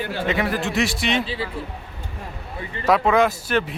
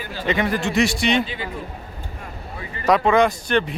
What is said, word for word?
এখানে যে যুধিষ্ঠির, তারপরে আসছে